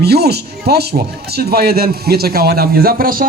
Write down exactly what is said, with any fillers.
Już poszło. trzy, dwa, jeden, nie czekała na mnie. Zapraszam.